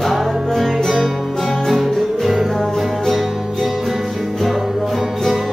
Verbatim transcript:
(no speech)